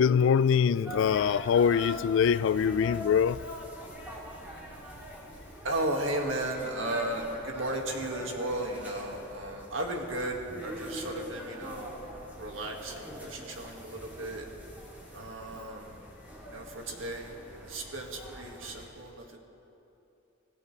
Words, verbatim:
Good morning. Uh, how are you today? How you been, bro? Oh, hey man. Uh, good morning to you as well. You know, um, I've been good. I've just sort of been, you know, relaxing, just chilling a little bit. Um, you know, for today, it's been pretty simple. Nothing